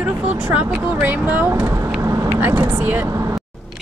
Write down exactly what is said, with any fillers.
Beautiful tropical rainbow. I can see it.